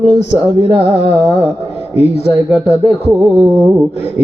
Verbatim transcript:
সাবিরা এই জায়গাটা দেখো।